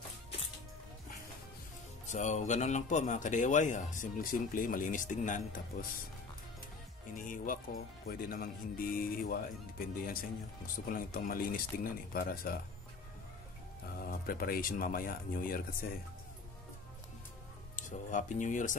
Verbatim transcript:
So ganun lang po mga ka-D I Y, ha. Simple-simple, malinis tingnan. Tapos inihiwa ko, pwede namang hindi hiwain, depende yan sa inyo. Gusto ko lang itong malinis tingnan eh, para sa uh, preparation mamaya, New Year kasi. So happy New Year sa